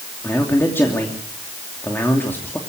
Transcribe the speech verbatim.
When I opened it gently, the lounge was plucked